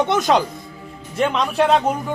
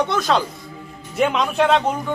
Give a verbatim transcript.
কৌশল যে মানুষেরা গরু